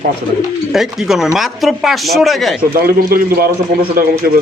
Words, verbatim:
এই কি করবে মাত্র পাঁচশো টাকায়। দামি কবুতর কিন্তু বারোশো পনেরোশো টাকা